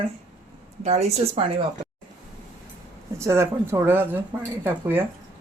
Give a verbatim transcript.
डाळीचंच पाणी वापर. त्याच्यात आपण थोडं अजून पाणी टाकूया.